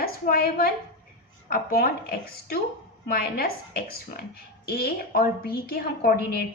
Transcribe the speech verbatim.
Plus Y one upon x to minus x one. ए और B के हम coordinate